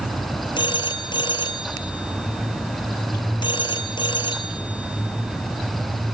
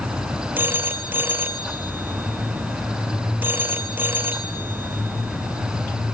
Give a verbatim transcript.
(no speech)